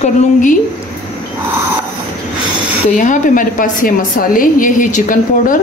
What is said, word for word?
कर लूँगी। तो यहाँ पे हमारे पास ये मसाले, ये है चिकन पाउडर,